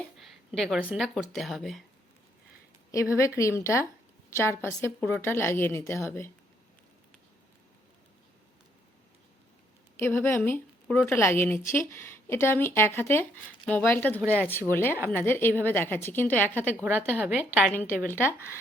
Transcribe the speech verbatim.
ডেকোরেশনটা করতে হবে। এইভাবে ক্রিমটা চারপাশে পুরোটা লাগিয়ে নিতে হবে। এভাবে আমি পুরোটা লাগিয়ে নিচ্ছি। এটা আমি এক হাতে মোবাইলটা ধরে আছি বলে আপনাদের এইভাবে দেখাচ্ছি, কিন্তু এক হাতে ঘোরাতে হবে টার্নিং টেবিলটা,